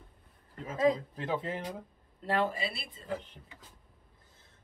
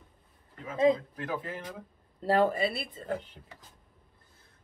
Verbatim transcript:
Hier, wacht, hey. Wil je het over je heen hebben? Nou, en niet... Uh,